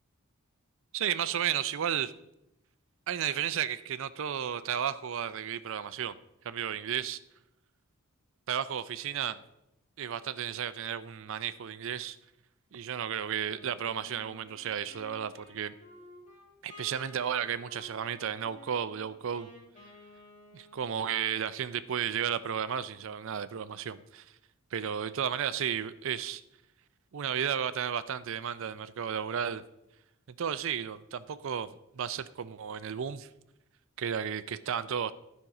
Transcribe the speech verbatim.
Sí, más o menos. Igual hay una diferencia que es que no todo trabajo va a requerir programación. En cambio, inglés, trabajo de oficina, es bastante necesario tener un manejo de inglés. Y yo no creo que la programación en algún momento sea eso, la verdad, porque especialmente ahora que hay muchas herramientas de no code, low code, es como que la gente puede llegar a programar sin saber nada de programación. Pero de todas maneras, sí, es una habilidad que va a tener bastante demanda del mercado laboral en todo el siglo. Tampoco va a ser como en el boom, que era que, que estaban todos